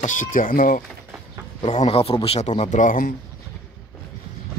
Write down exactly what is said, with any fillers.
الطاش تاعنا نروحو نغافرو باش يعطونا الدراهم.